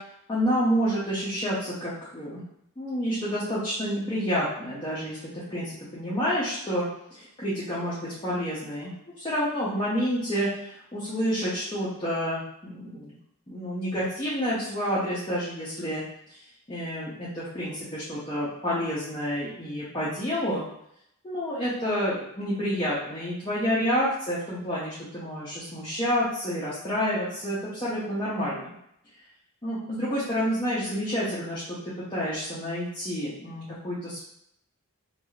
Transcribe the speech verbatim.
она может ощущаться как, э, ну, нечто достаточно неприятное. Даже если ты, в принципе, понимаешь, что критика может быть полезной, все равно в моменте услышать что-то, м, ну, негативное в свой адрес, даже если э, это, в принципе, что-то полезное и по делу, ну, это неприятно. И твоя реакция в том плане, что ты можешь и смущаться, и расстраиваться, это абсолютно нормально. Ну, с другой стороны, знаешь, замечательно, что ты пытаешься найти м, какой-то